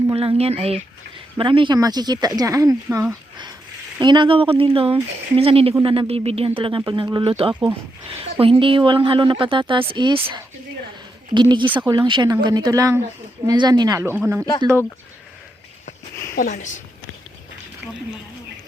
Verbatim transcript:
mo lang yan ay marami kang makikita dyan, no? Ang ginagawa ko dito, minsan hindi ko na nabibidyohan talaga pag nagluluto ako. Kung hindi walang halo na patatas is ginigisa ko lang siya ng ganito lang. Minsan hinaloan ko ng itlog.